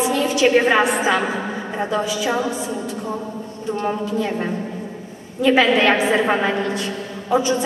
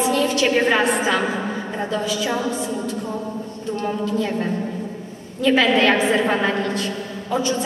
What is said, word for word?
Z niej w Ciebie wrastam, radością, smutką, dumą, gniewem. Nie będę jak zerwana nić, odrzucam